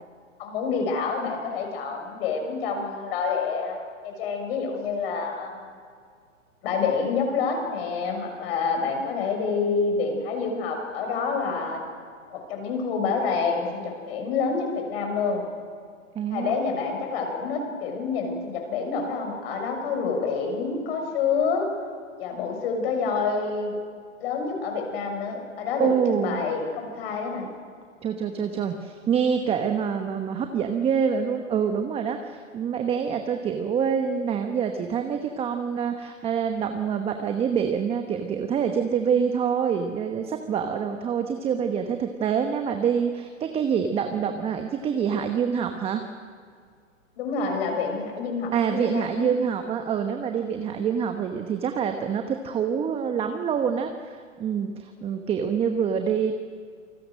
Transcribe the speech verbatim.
Ông muốn đi đảo, bạn có thể chọn điểm trong nội địa Nha Trang, ví dụ như là bãi biển Dốc Lết nè, hoặc là bạn có thể đi Viện Hải Dương học, ở đó là một trong những khu bảo tàng sinh vật biển lớn nhất Việt Nam luôn. Ừ. Hai bé nhà bạn chắc là cũng thích kiểu nhìn sinh vật biển rồi phải không? Ở đó có rùa biển, có sứa và bộ xương cá voi lớn nhất ở Việt Nam nữa. Ở đó được trưng Ồ, bày công khai đó này. trời trời trời trời, nghe kệ mà mà, mà hấp dẫn ghê vậy luôn. Ừ đúng rồi đó. Mấy bé nhà tôi kiểu ờ, nào giờ chỉ thấy mấy cái con ờ, ờ, động vật ở dưới biển, ờ, kiểu kiểu thấy ở trên tivi thôi, ờ, sách vở rồi thôi, chứ chưa bao giờ thấy thực tế. Nếu mà đi cái cái gì động động hải chứ cái gì Hải Dương học hả? Đúng rồi, là Viện Hải Dương học À, đó Viện Hải nha. Dương học á. Ừ, nếu mà đi Viện Hải Dương học thì thì chắc là tụi nó thích thú lắm luôn á. Ừ, ừ, kiểu như vừa đi